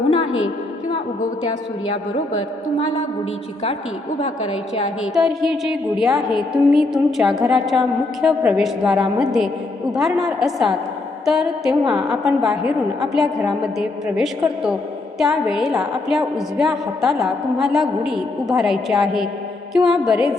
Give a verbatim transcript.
ऊन आहे किंवा उगवत्या सूर्याबरोबर तुम्हाला गुढीची काठी उभा करायची आहे। तर ही जी गुढी आहे तुम्ही तुमच्या घराच्या मुख्य प्रवेशद्वारामध्ये उभारणार असाल तर तेव्हा आपण बाहेरून आपल्या घरामध्ये प्रवेश करतो त्यावेळेला आपल्या उजव्या हाताला तुम्हाला गुढी उभारायची आहे किंवा बरेच